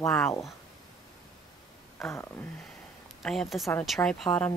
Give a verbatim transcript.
Wow. Um, I have this on a tripod. I'm